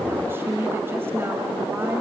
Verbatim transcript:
She needed just now a while